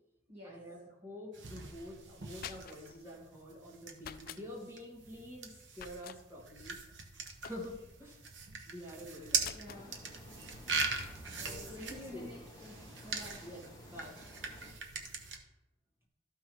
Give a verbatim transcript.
Yes. And I hope you both, both our voices are heard on the beam. Dear beam, please hear us properly. We had a good time. Yeah. See you soon. Yes, bye.